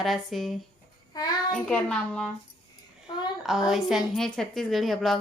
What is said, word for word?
राशि इनकर नाम और ऐसा है छत्तीसगढ़ी ब्लॉग।